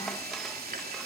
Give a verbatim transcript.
(no speech)